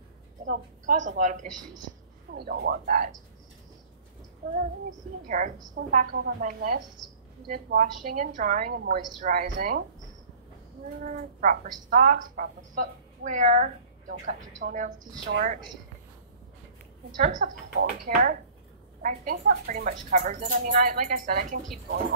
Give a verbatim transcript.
It'll cause a lot of issues. We don't want that. Uh, let me see here. Just going back over my list. We did washing and drying and moisturizing. Mm, proper socks, proper footwear. Don't cut your toenails too short. In terms of home care, I think that pretty much covers it. I mean, I like I said, I can keep going